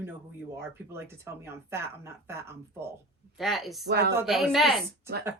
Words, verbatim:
know who you are. People like to tell me I'm fat. I'm not fat. I'm full. That is so, well, I thought that amen. Was